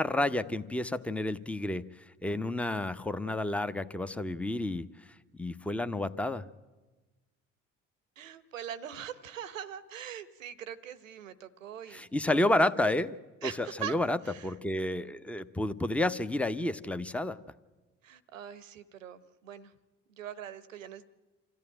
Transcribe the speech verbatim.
raya que empieza a tener el Tigre en una jornada larga que vas a vivir y y fue la novatada. Fue la novatada. Sí, creo que sí, me tocó y Y salió barata, ¿eh? O sea, salió barata porque, eh, pod podría seguir ahí esclavizada. Ay, sí, pero bueno, yo agradezco ya no es